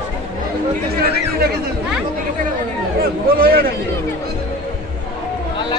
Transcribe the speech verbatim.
बोलो यार